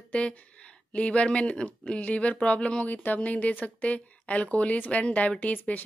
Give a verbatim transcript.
सकते, लीवर में liver problem होगी तब नहीं दे सकते, अल्कोहलिज्म एंड डायबिटीज़ पेशेंट